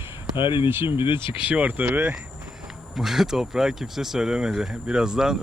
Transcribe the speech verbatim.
Her inişin bir de çıkışı var tabi. Bunu toprağa kimse söylemedi. Birazdan